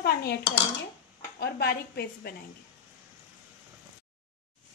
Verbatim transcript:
पानी ऐड करेंगे और बारीक पेस्ट बनाएंगे।